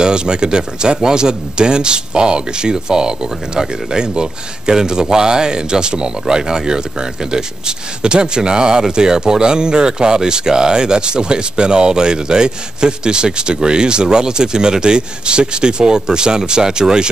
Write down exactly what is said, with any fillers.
does make a difference. That was a dense fog, a sheet of fog over mm-hmm. Kentucky today, and we'll get into the why in just a moment. Right now, here are the current conditions. The temperature now out at the airport under a cloudy sky. That's the way it's been all day today. fifty-six degrees. The relative humidity, sixty-four percent of saturation.